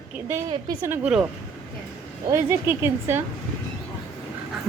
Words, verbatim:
পিছনে ঘুরো। ওই যে কি কিনছো?